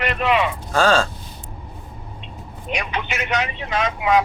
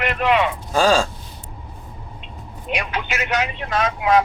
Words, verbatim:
ఏదో నేను పుట్టిన కాడి నుంచి నాకు మా